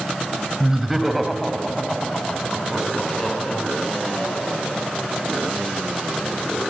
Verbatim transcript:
(no speech)